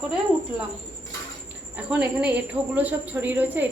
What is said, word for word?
করে উঠলাম। এখন এখানে এঁঠোগুলো সব ছড়িয়ে রয়েছে,